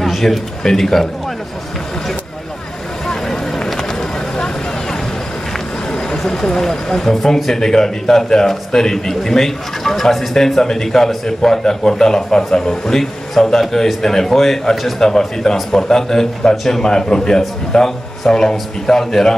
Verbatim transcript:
Giro medicale. În funcție de gravitatea stării victimei, asistența medicală se poate acorda la fața locului sau, dacă este nevoie, acesta va fi transportată la cel mai apropiat spital sau la un spital de rang